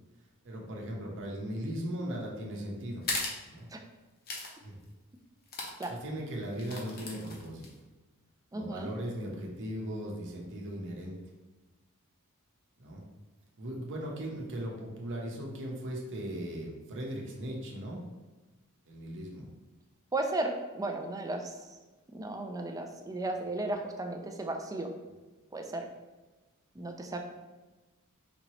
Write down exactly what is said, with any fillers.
Pero, por ejemplo, para el nihilismo nada tiene sentido. Claro. Tiene que la vida no tiene propósito. Uh-huh. Valores ni objetivos ni sentido inherente. ¿No? Bueno, ¿quién que lo popularizó? ¿Quién fue este Friedrich Nietzsche, no? El nihilismo. Puede ser, bueno, una de las, no, una de las ideas de él era justamente ese vacío. Puede ser. No te saca.